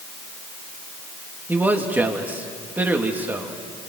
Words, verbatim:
He was jealous, bitterly so.